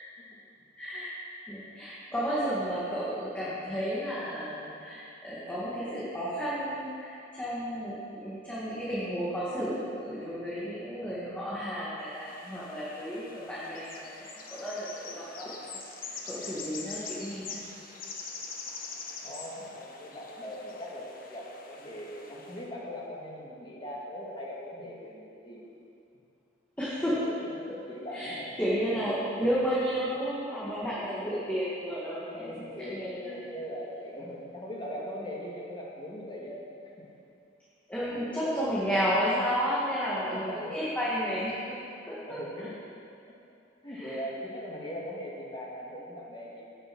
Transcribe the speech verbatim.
Có bao giờ mà cậu cảm thấy là, ờ, có một cái sự khó khăn trong một trong những cái tình huống khó xử đối với những người họ hàng chẳng hạn, hoặc là với người bạn bè chẳng hạn, có bao giờ cậu gặp không? Cậu xử lý nó kiểu như thế nào? Có chắc là với bạn bè thì chắc là sẽ gặp vấn đề, không không biết bạn có gặp không nha, nhưng mình nghĩ đa số là hay gặp vấn đề về nguồn tiền, kiểu vậy á. Kiểu như là lương bao nhiêu, đúng không? Hoặc là bạn cần gửi tiền vào đóng thẻ tín dụng nhiều Kiểu hơn. như là kiểu chắc không biết bạn gặp cái vấn đề như mình có gặp giống như vậy á. Ừm, chắc do mình nghèo hay sao á, nên là mọi người cũng ít vay mình. Ừ. Thì, ờ, thứ nhất là mình nghĩ là vấn đề tiền bạc ảnh hưởng đến bạn bè nhiều.